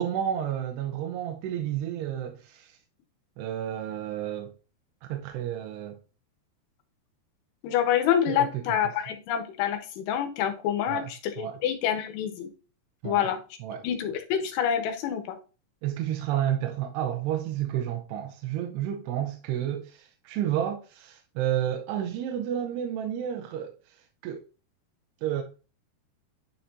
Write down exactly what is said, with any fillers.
roman, euh, d'un roman télévisé euh, euh, très très euh, Genre, par exemple, qui là, t'as, par répercusse. exemple, t'as un accident, t'es en coma, Ouais, tu te ouais, réveilles, t'es en amnésie. ouais, Voilà, tu ouais. oublies tout. Est-ce que tu seras la même personne ou pas? Est-ce que tu seras la même personne? Alors, voici ce que j'en pense. Je, je pense que tu vas euh, agir de la même manière que, euh,